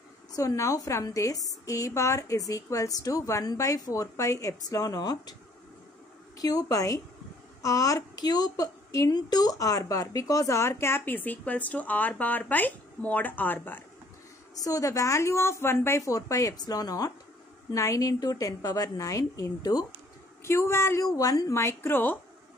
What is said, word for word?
So now from this, E bar is equals to one by four pi epsilon naught Q by R cube into R bar, because R cap is equals to R bar by mod R bar. So the value of one by four pi epsilon naught, nine into ten power nine into Q value one micro